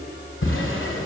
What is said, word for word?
(no speech)